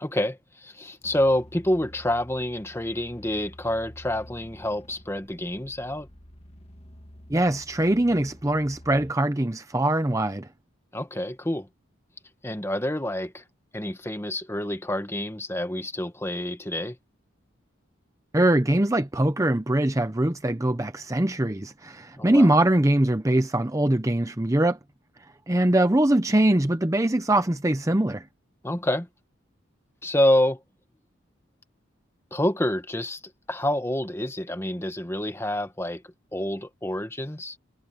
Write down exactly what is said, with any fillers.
Okay. So people were traveling and trading. Did card traveling help spread the games out? Yes, trading and exploring spread card games far and wide. Okay, cool. And are there like any famous early card games that we still play today? Sure, games like poker and bridge have roots that go back centuries. Oh, Many wow. modern games are based on older games from Europe, and uh, rules have changed, but the basics often stay similar. Okay. So poker, just how old is it? I mean, does it really have like old origins?